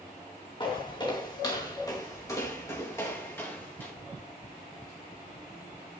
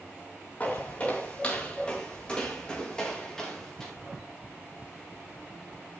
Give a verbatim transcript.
(no speech)